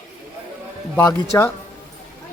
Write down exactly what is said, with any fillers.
বাগিচা